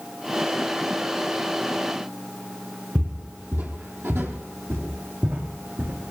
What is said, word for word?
(no speech)